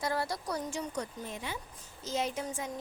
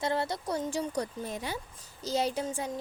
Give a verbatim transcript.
తర్వాత కొంచెం కొత్తిమీర. ఈ ఐటమ్స్ అన్నీ